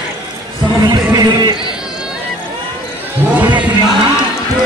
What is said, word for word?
Sama